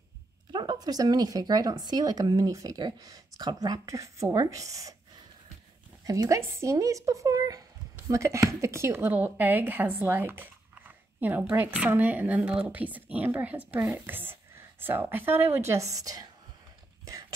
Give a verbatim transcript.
I don't know if there's a minifigure. I don't see like a minifigure. It's called Raptor Force. Have you guys seen these before? Look at the cute little egg has like, you know, bricks on it, and then the little piece of amber has bricks. So I thought I would just